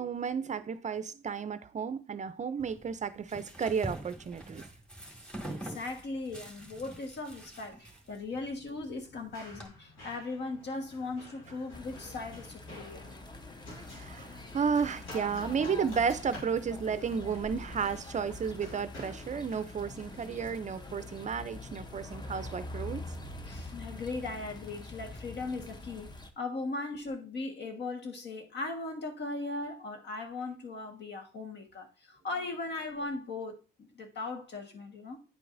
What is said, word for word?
A woman sacrificed time at home, and a homemaker sacrificed career opportunities. Exactly, and both deserve respect. The real issue is comparison. Everyone just wants to prove which side is superior. Uh, yeah, maybe the best approach is letting women has choices without pressure. No forcing career, no forcing marriage, no forcing housewife rules. Agreed, I agreed. Like freedom is the key. A woman should be able to say, I want a career, or I want to uh, be a homemaker, or even I want both without judgment, you know.